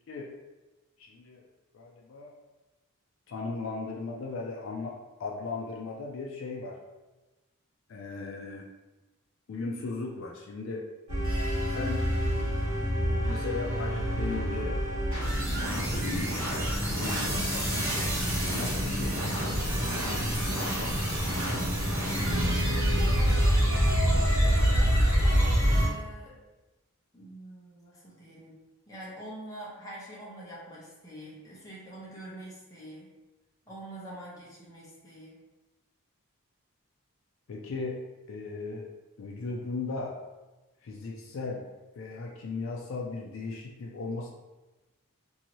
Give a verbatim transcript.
Ki şimdi galiba tanımlandırmada ve adlandırmada bir şey var. Ee, uyumsuzluk var. Şimdi sen mesela aşk deyince nasıl diyeyim? Yani onunla her şeyi onunla yapma isteği, sürekli onu görme isteği, onunla zaman geçirme isteği. Peki e, vücudunda fiziksel veya kimyasal bir değişiklik olması